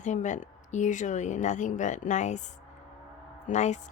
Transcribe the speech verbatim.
nothing but usually nothing but nice nice